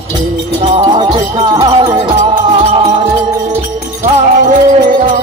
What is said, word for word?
राज